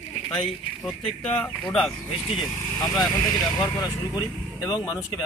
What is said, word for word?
তাই প্রত্যেকটা প্রোডাক্ট ভেস্টিজের আমরা এখন থেকে ব্যবহার করা শুরু করি এবং মানুষকে